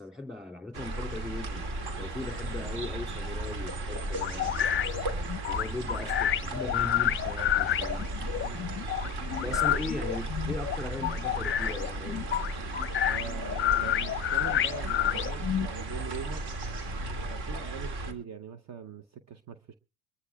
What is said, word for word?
انا بحب عامه بحب تاكل جدا. لو في بحب اي اي ساموراي، بحب موجود بقى بحب اغاني دي اصلا. ايه يعني ايه اكتر اغاني بتحبها فيها يعني؟ كتير يعني مثلا السكة شمال في